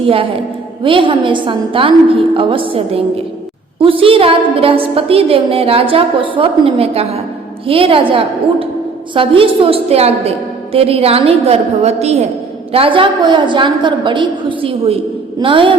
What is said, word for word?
दिया है वे हमें संतान भी अवश्य देंगे। उसी रात बृहस्पति देव ने राजा को स्वप्न में कहा, हे राजा उठ, सभी सोच त्याग दे, तेरी रानी गर्भवती है। राजा को यह जानकर बड़ी खुशी हुई। नए